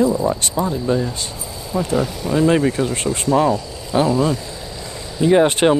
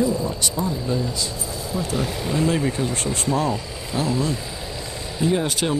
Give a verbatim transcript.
They look like spotted bass. Right there. Well, maybe because they're so small. I don't know. You guys tell me.